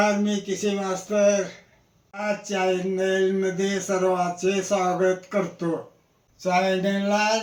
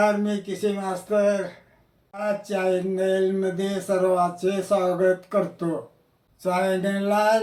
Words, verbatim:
मी किसी मास्तर या चॅनल मध्ये सर्वांचे स्वागत करतो. चॅनलला